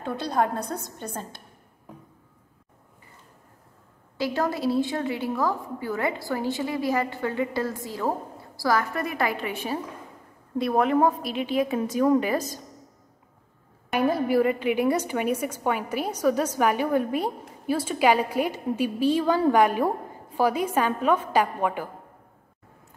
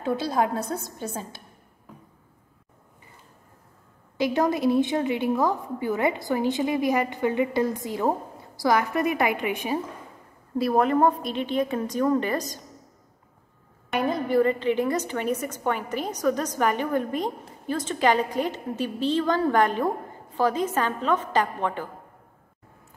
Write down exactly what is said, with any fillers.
total hardness is present. Take down the initial reading of burette. So initially we had filled it till zero. So after the titration, the volume of E D T A consumed is, final burette reading is twenty-six point three. So this value will be used to calculate the B one value for the sample of tap water.